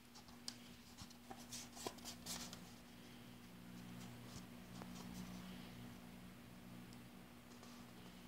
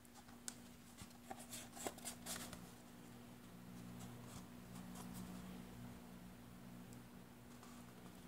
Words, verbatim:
(no speech)